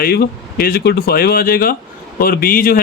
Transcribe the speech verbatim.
five is equal to five आ जाएगा और B जो है